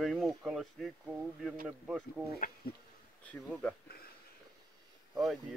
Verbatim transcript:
Ему калашнику, убьем башку чего-то. Haydi.